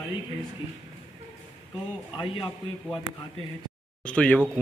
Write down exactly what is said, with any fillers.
तारीख है इसकी, तो आइए आपको ये कुआं दिखाते हैं। दोस्तों ये वो